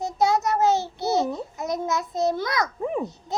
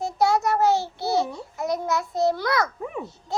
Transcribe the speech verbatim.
Tito, sabi ki, alin na si Mok.